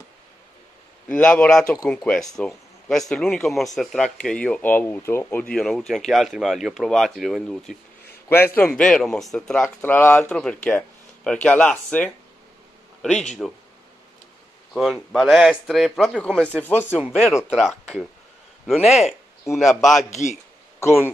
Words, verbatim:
lavorato con questo. Questo è l'unico monster truck che io ho avuto. Oddio, ne ho avuti anche altri, ma li ho provati, li ho venduti. Questo è un vero monster truck, tra l'altro, perché perché ha l'asse rigido con balestre, proprio come se fosse un vero truck. Non è una buggy con